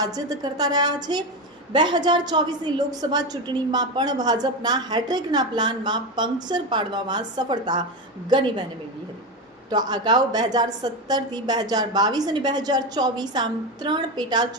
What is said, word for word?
રાજદ કરતા રહ્યા છે। બે હજાર ચોવીસની લોકસભા ચૂંટણીમાં પણ ભાજપના હેટ્રિકના પ્લાનમાં પંક્ચર પાડવામાં સફળતા ગનીબેને મેળવી હતી। તો અગાઉ બે હજાર સત્તરથી બે હજાર બાવીસ અને બે હજાર ચોવીસ આમ ત્રણ પેટા